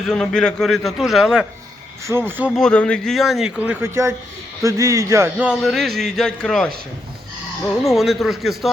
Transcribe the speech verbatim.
Воно біля корита теж, але свобода в них діяння, і коли хочуть, тоді їдять. Ну, але рижі їдять краще. Ну, вони трошки старі.